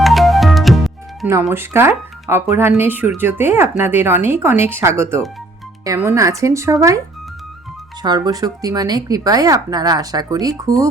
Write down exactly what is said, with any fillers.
নমস্কার, অপরাহ্নের সূর্যতে আপনাদের অনেক অনেক স্বাগত। কেমন আছেন সবাই? সর্বশক্তিমানের কৃপায় আপনারা আশা করি খুব